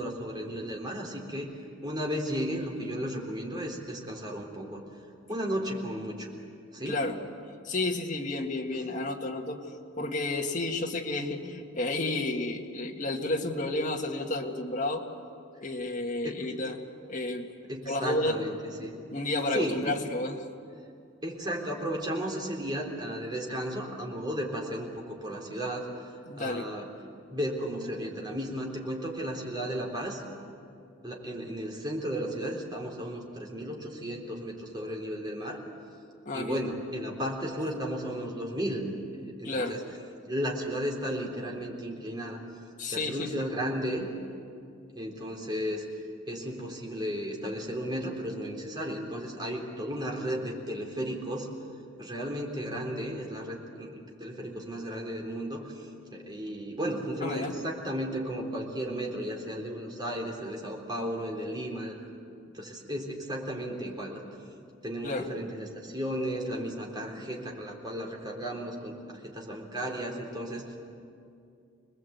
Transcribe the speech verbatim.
sobre el nivel del mar, así que una vez lleguen, lo que yo les recomiendo es descansar un poco. Una noche como mucho, ¿sí? Claro. Sí, sí, sí, bien, bien, bien, anoto, anoto. Porque sí, yo sé que eh, ahí eh, la altura es un problema, o sea, si no estás acostumbrado, eh, y tal, eh, por las dudas, Exactamente, sí. un día para acostumbrarse, Sí, capaz. exacto, aprovechamos ese día ah, de descanso a modo de pasear un poco por la ciudad, Dale. a ver cómo se orienta la misma. Te cuento que la ciudad de La Paz, la- en, en el centro de la ciudad, estamos a unos tres mil ochocientos metros sobre el nivel del mar. Ah, Y bueno, bien, en la parte sur estamos a unos dos mil. claro. Entonces, la ciudad está literalmente inclinada. Y al Sí, ser una sí, ciudad sí. grande, entonces es imposible establecer un metro, pero es muy necesario. Entonces hay toda una red de teleféricos realmente grande, es la red de teleféricos más grande del mundo. eh, Y bueno, Ah, funciona mira. exactamente como cualquier metro, ya sea el de Buenos Aires, el de Sao Paulo, el de Lima. Entonces es exactamente igual. Tenemos Claro. diferentes estaciones, la misma tarjeta con la cual la recargamos con tarjetas bancarias. Entonces